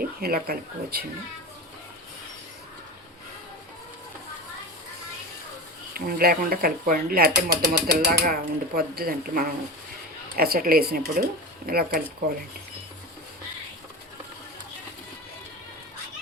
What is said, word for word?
ఇలా కలుపుకోవచ్చండి. లేకుండా కలుపుకోండి, లేకపోతే ముద్ద ముద్దలాగా ఉండిపోద్ది దాంట్లో మనం ఎసట్లు వేసినప్పుడు. ఇలా కలుపుకోవాలండి.